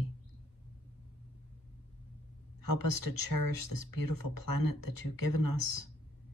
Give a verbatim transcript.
Help us to cherish this beautiful planet that you've given us